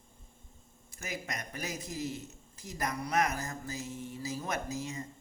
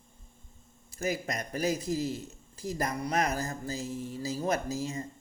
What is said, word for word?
เลขแปดเป็นเลขที่ที่ดังมากนะครับในในงวดนี้ฮะ